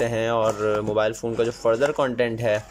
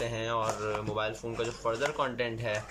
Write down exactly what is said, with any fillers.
हैं और mobile phone का जो फर्दर कंटेंट है